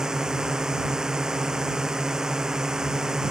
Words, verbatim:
(no speech)